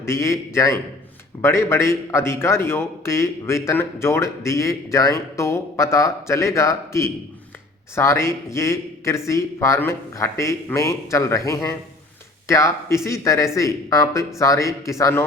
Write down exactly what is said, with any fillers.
दिए जाएं, बड़े बड़े अधिकारियों के वेतन जोड़ दिए जाएं तो पता चलेगा कि सारे ये कृषि फार्म घाटे में चल रहे हैं। क्या इसी तरह से आप सारे किसानों